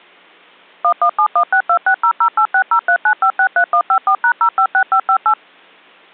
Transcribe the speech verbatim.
(no speech)